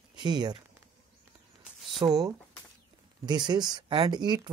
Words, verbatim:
here. So this is, and it